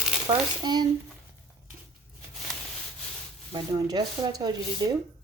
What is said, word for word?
first in by doing just what I told you to do.